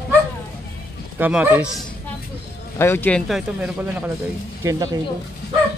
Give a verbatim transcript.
Kamatis. Ay, eighty. Ito meron pala nakalagay. eighty kilo.